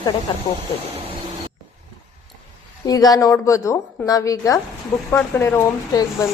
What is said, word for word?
ಕಡೆ ಕರ್ಕೊ ಹೋಗ್ತಾ ಇದ್ದೀವಿ. ಈಗ ನೋಡ್ಬೋದು ನಾವೀಗ ಬುಕ್ ಮಾಡ್ಕೊಂಡಿರೋ ಹೋಮ್ ಸ್ಟೇಗೆ ಬಂದು